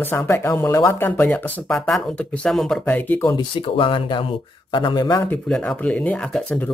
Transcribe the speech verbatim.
Sampai kamu melewatkan banyak kesempatan untuk bisa memperbaiki kondisi keuangan kamu. Karena memang di bulan April ini agak cenderung